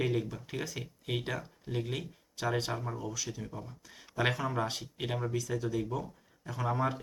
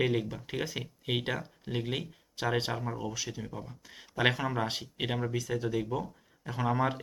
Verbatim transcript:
এই লিখবা, ঠিক আছে? এইটা লিখলেই চারে চার মার্ক অবশ্যই তুমি পাবা। তাহলে এখন আমরা আসি, এটা আমরা বিস্তারিত দেখব। এখন আমার